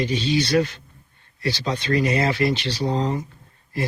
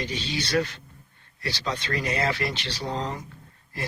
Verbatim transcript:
adhesive. It's about three and a half inches long.